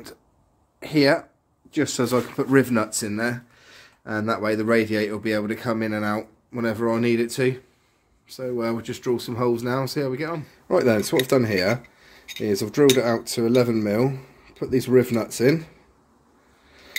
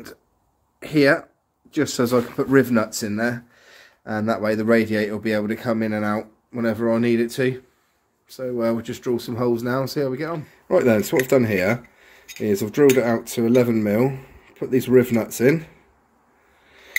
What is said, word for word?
here, just so as I can put riv nuts in there, and that way the radiator will be able to come in and out whenever I need it to. So uh, we'll just drill some holes now and see how we get on. Right then, so what I've done here is I've drilled it out to eleven mil, put these riv nuts in,